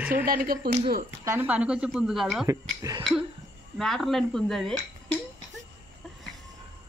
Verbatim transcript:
చూడడానికి పుంజు కానీ పనికొచ్చే పుంజు కాదు, మ్యాటర్ లేని పుంజు అది.